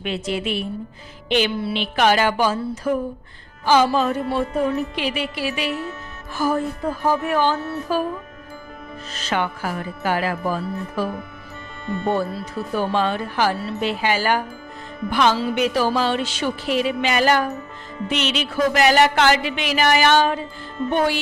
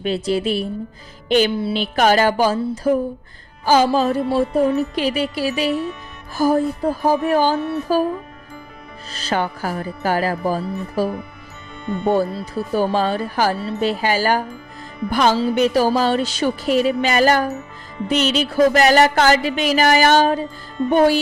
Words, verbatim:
যেদিন এমনি কারাবন্ধ আমার মতন কেঁদে কেঁদে হয়তো হবে অন্ধ। সখার কারাবন্ধ বন্ধু তোমার হানবে হেলা, ভাঙবে তোমার সুখের মেলা, দীর্ঘ বেলা কাটবে না আর বই